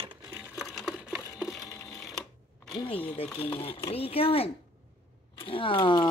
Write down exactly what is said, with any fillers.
What are you looking at? Where are you going? Oh.